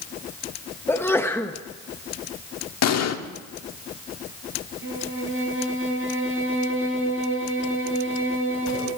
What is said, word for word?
(no speech)